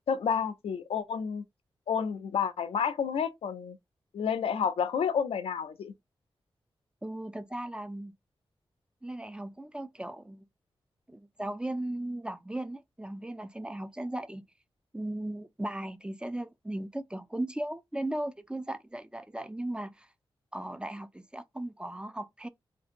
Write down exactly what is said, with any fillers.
Cấp ba thì ôn ôn bài mãi không hết, còn lên đại học là không biết ôn bài nào hả chị? Ừ, thật ra là lên đại học cũng theo kiểu giáo viên giảng viên ấy, giảng viên là trên đại học sẽ dạy ừm, bài thì sẽ theo hình thức kiểu cuốn chiếu, đến đâu thì cứ dạy dạy dạy dạy, nhưng mà ở đại học thì sẽ không có học thêm.